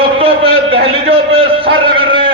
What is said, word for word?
दहलीजों पे सर रगड़ रहे हैं।